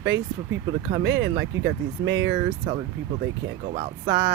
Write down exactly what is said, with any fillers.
space for people to come in. Like, you got these mayors telling people they can't go outside.